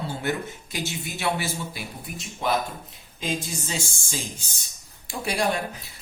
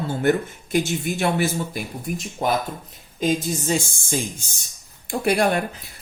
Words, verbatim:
número que divide ao mesmo tempo vinte e quatro e dezesseis. Ok, galera?